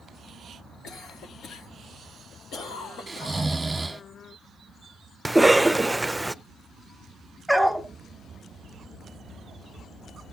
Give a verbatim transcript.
(no speech)